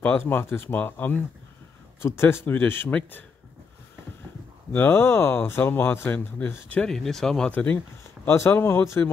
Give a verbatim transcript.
Spaß macht, es mal an zu testen, wie der schmeckt. Ja, Salomon hat sein, das ist Cherry, ne? Salomon hat sein Ding. Also Salomon hat sich